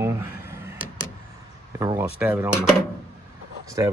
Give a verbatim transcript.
And we're gonna stab it on the stab